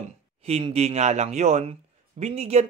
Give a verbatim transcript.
Hindi nga lang yon, binigyan